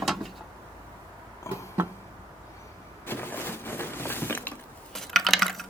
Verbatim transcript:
(no speech)